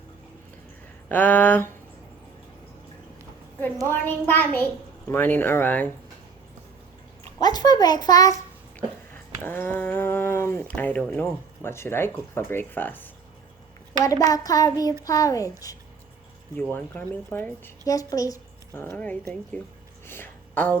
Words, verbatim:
Uh. Good morning, Mommy. Morning, alright. What's for breakfast? Um, I don't know. What should I cook for breakfast? What about cornmeal porridge? You want cornmeal porridge? Yes, please. Alright, thank you. I'll